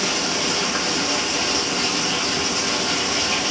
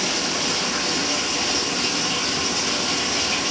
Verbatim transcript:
(no speech)